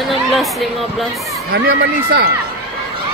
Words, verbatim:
enam belas, lima belas. Nah, ini sama Nisa.